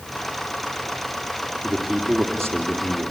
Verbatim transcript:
to the people of the state of New York.